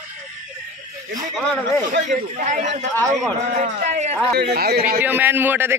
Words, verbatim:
video man मोटा